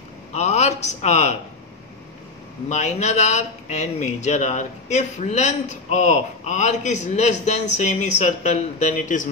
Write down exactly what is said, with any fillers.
Arcs are minor arc and major arc. If length of arc is less than semicircle, then it is